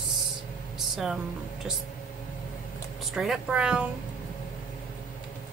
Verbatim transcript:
some just straight up brown.